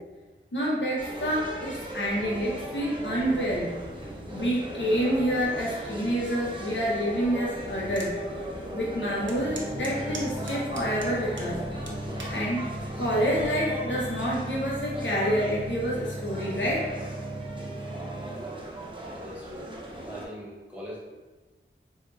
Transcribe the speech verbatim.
Now that's the it's ending. It feels unfair. We came here as teenagers. We are living as adults with memories that will stay forever with us. And college life does not give us a career. It gives us a story, right? I think college